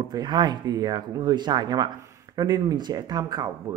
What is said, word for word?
một phẩy hai thì cũng hơi sai anh em ạ. Cho nên mình sẽ tham khảo với